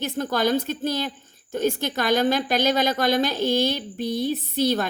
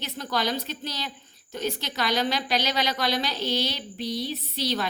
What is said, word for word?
इसमें कॉलम्स कितने हैं, तो इसके कॉलम में पहले वाला कॉलम है ए बी सी वाला,